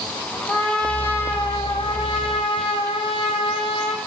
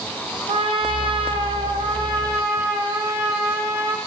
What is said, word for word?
(no speech)